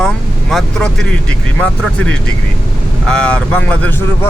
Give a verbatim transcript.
মাত্র তিরিশ ডিগ্রি মাত্র তিরিশ ডিগ্রি আর বাংলাদেশের উপর